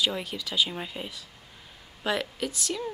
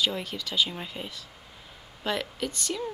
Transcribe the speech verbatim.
Joey keeps touching my face. But it seems